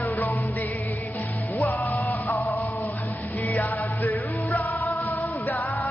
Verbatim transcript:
อารมณ์ดีว้าวอยากจะร้องได้